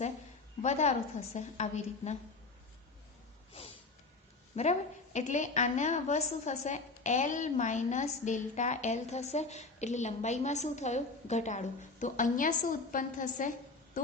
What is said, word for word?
વધારો થશે આવી રીતના, બરાબર। એટલે આના હવે શું થશે, એલ માઇનસ ડેલ્ટા એલ થશે, એટલે લંબાઈમાં શું થયું, ઘટાડો। તો અહીંયા શું ઉત્પન્ન થશે, તો